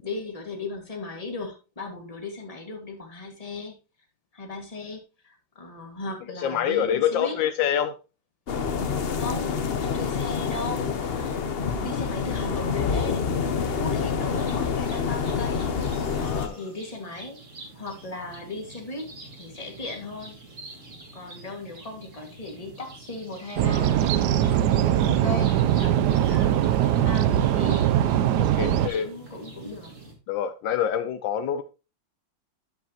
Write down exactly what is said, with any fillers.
Đi thì có thể đi bằng xe máy được, ba bốn đứa đi xe máy được, đi khoảng hai xe, hai ba xe. Ờ, hoặc là Xe máy ở đi đấy có xe chỗ buýt. thuê xe không? Không, không thuê xe đâu. Đi xe máy từ Hà Nội về đây, mỗi ngày nó có khoảng hai trăm ba mươi cây. Ờ, thì đi xe máy hoặc là đi xe buýt thì sẽ tiện hơn. Còn đâu nếu không thì có thể đi taxi một hai năm. Ok, à, thì Ok, ok. cũng cũng cũng được. Được rồi, nãy giờ em cũng có nốt